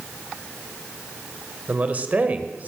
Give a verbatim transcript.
Then let us stay.